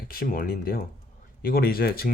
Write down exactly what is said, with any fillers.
핵심 원리인데요. 이걸 이제 증